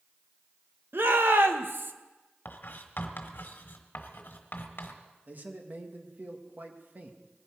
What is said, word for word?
Loose! They said it made them feel quite faint.